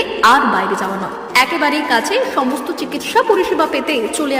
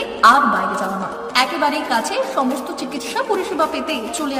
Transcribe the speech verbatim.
আর বাইরে যাওয়া নয়, একেবারেই কাছে সমস্ত চিকিৎসা পরিষেবা পেতে চলে